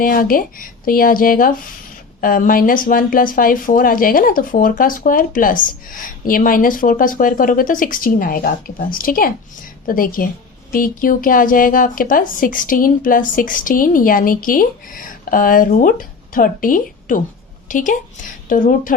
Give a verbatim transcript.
आगे तो ये आ जाएगा minus one plus five four आ जाएगा ना, तो फोर का स्क्वायर प्लस ये माइनस फोर का स्क्वायर करोगे तो सिक्सटीन आएगा आपके पास। ठीक है, तो देखिए पी क्यू क्या आ जाएगा आपके पास सिक्सटीन प्लस सिक्सटीन यानी कि रूट थर्टी टू। ठीक है, तो रूट